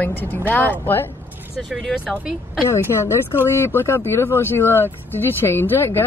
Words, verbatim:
Going to do that. Oh. What? So should we do a selfie? Yeah, we can. There's Khalib. Look how beautiful she looks. Did you change it? Good.